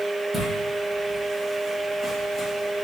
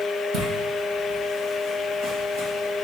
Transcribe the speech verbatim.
(no speech)